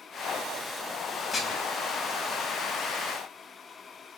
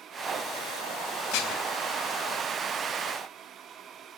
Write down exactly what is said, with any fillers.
(no speech)